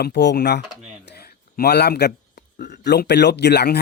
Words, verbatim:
ลำโพงเนาะหมอลำกับลงไปลบอยู่หลัง